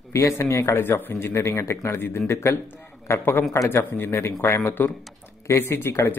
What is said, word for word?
P S N A College of Engineering and Technology Dindikkal, Karpagam College of Engineering Coimbatore, K C G College